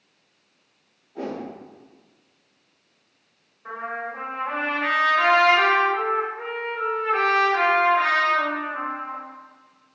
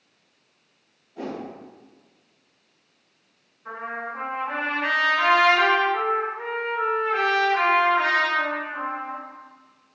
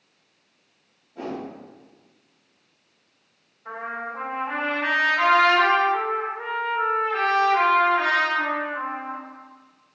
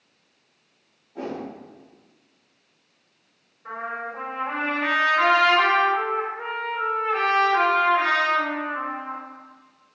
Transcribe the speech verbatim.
(no speech)